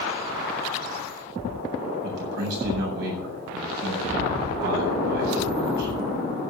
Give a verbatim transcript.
But the prince did not waver. He father by his words.